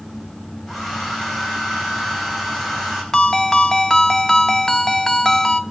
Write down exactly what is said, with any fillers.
(no speech)